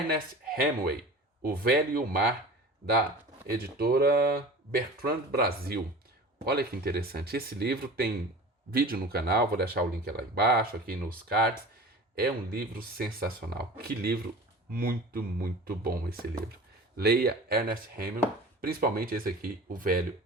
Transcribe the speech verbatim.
Ernest Hemingway, O Velho e o Mar, da editora Bertrand Brasil. Olha que interessante. Esse livro tem vídeo no canal, vou deixar o link lá embaixo, aqui nos cards. É um livro sensacional. Que livro muito, muito bom esse livro. Leia Ernest Hemingway, principalmente esse aqui, O Velho